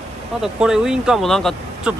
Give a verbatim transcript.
あとこれウインカーもなんかちょっと